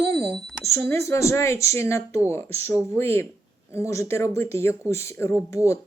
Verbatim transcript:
Тому, що незважаючи на те, що ви можете робити якусь роботу